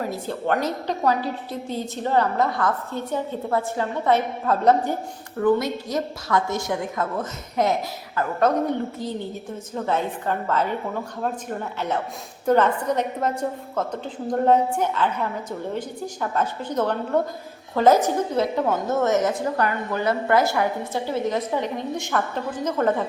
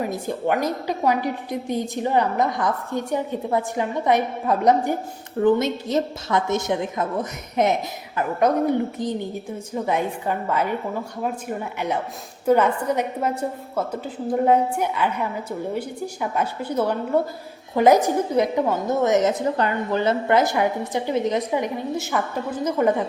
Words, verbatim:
নিয়েছি। অনেকটা কোয়ান্টিটি দিয়েছিল আর আমরা হাফ খেয়েছি আর খেতে পাচ্ছিলাম না, তাই ভাবলাম যে রোমে গিয়ে ভাতের সাথে খাবো। হ্যাঁ, আর ওটাও কিন্তু লুকিয়ে নিয়ে যেতে হয়েছিল গাইস, কারণ বাইরে কোনো খাবার ছিল না অ্যালাউ। তো রাস্তাটা দেখতে পাচ্ছ কতটা সুন্দর লাগছে। আর হ্যাঁ, আমরা চলে এসেছি। সব আশপাশে দোকানগুলো খোলাই ছিল, দু একটা বন্ধ হয়ে গেছিলো, কারণ বললাম প্রায় সাড়ে তিনটে চারটে বেজে গেছিলো। আর এখানে কিন্তু সাতটা পর্যন্ত খোলা থাকে।